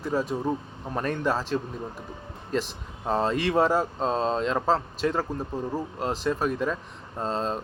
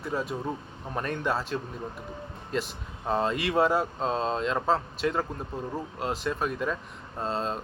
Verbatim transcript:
ಪೃಥ್ವಿರಾಜ್ ಅವರು ಮನೆಯಿಂದ ಆಚೆ ಬಂದಿರುವಂಥದ್ದು. ಎಸ್, ಈ ವಾರ ಯಾರಪ್ಪ ಚೈತ್ರ ಕುಂದಪ್ಪ ಅವರು ಸೇಫ್ ಆಗಿದ್ದಾರೆ.